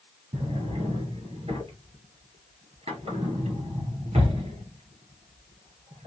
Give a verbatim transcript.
(no speech)